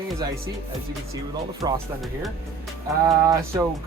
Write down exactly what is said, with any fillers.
is icy, as you can see with all the frost under here. Uh, so